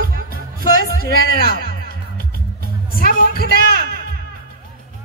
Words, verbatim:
first runner-up.